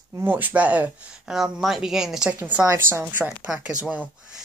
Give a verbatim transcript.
much better. And I might be getting the Tekken five soundtrack pack as well.